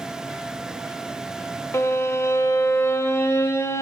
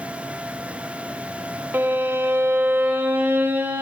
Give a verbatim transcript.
(no speech)